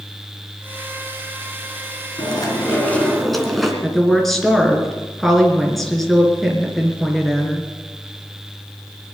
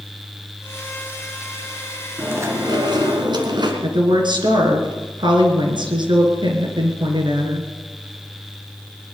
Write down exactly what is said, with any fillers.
At the word starve, Polly winced as though a pin had been pointed at her.